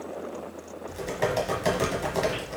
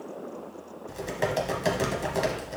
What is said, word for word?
(no speech)